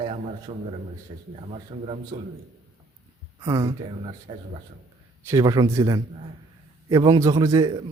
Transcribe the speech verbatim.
আমার সংগ্রামের শেষ নেই, আমার সংগ্রাম চলবে, এটাই ওনার শেষ ভাষণ শেষ ভাষণ দিয়েছিলেন। এবং যখন যে